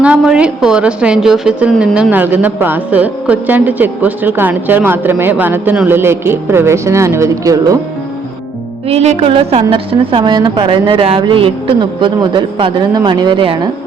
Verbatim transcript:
മാങ്ങാമൊഴി forest range ഓഫീസിൽ നിന്നും നൽകുന്ന പാസ് കൊച്ചാണ്ടി ചെക്ക് പോസ്റ്റിൽ കാണിച്ചാൽ മാത്രമേ വനത്തിനുള്ളിലേക്ക് പ്രവേശനം അനുവദിക്കുകയുള്ളൂ. ഇവയിലേക്കുള്ള സന്ദർശന സമയം എന്ന് പറയുന്നത് രാവിലെ എട്ട് മുപ്പത് മുതൽ പതിനൊന്ന് മണി വരെയാണ്.